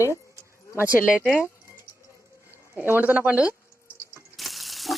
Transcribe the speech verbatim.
మా చెల్లి అయితే ఏం వండుతున్నా పండు